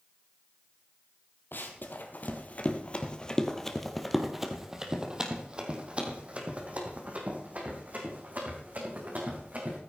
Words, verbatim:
(no speech)